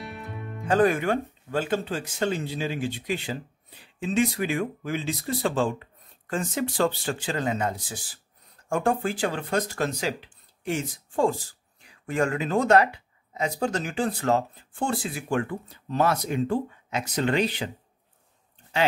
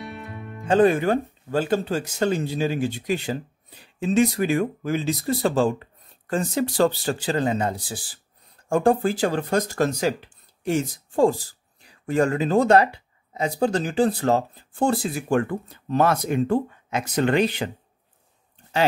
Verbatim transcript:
Hello everyone, welcome to Excel Engineering Education. In this video, we will discuss about concepts of structural analysis, out of which our first concept is force. We already know that as per the Newton's law, force is equal to mass into acceleration.